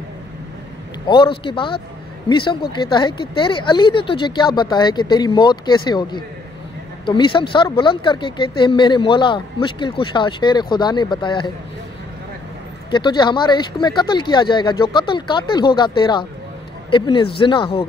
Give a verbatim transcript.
और उसके बाद मीसम को कहता है कि तेरे अली ने तुझे क्या बताया कि तेरी मौत कैसे होगी। तो मीसम सर बुलंद करके कहते हैं मेरे मौला मुश्किल कुशा शेर खुदा ने बताया है कि तुझे हमारे इश्क में कत्ल किया जाएगा, जो कत्ल कातिल होगा तेरा इब्न ज़िना होगा।